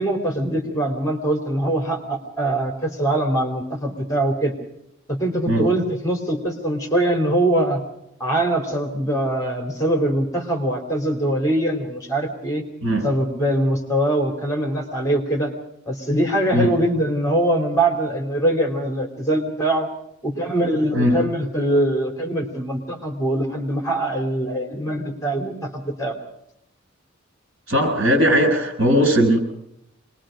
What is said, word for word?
نقطة شدتني بعد ما انت قلت ان هو حقق آه، كأس العالم مع المنتخب بتاعه وكده. طب انت كنت مم. قلت في نص القصة من شوية ان هو عانى بسبب بسبب المنتخب واعتزل دوليا ومش عارف ايه مم. بسبب المستوى وكلام الناس عليه وكده. بس دي حاجة حلوة مم. جدا ان هو من بعد انه رجع من الاعتزال بتاعه وكمل مم. وكمل في ال- كمل في المنتخب ولحد ما حقق المجد بتاع المنتخب بتاعه. صح، هي دي حقيقة. ما هو بص،